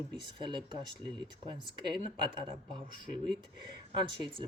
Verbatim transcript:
bis ხელებ გაშლილი თქვენსკენ პატარა ბავშვივით ან შეიძლება